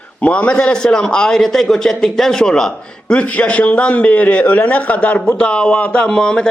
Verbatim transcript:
Muhammed Aleyhisselam ahirete göç ettikten sonra üç yaşından beri ölene kadar bu davada Muhammed